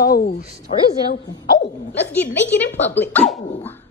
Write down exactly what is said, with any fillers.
closed. Or is it open? Oh, let's get naked in public. Oh.